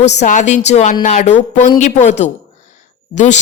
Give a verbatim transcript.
సాధించు అన్నాడు పొంగిపోతూ. దుష్